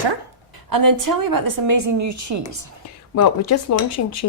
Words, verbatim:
Sure. And then tell me about this amazing new cheese. Well, we're just launching cheese